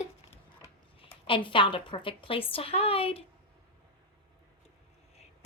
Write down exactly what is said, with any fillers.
and found a perfect place to hide.